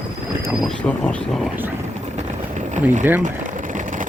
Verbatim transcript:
Йдемо, слава, слава, слава. Ми йдемо.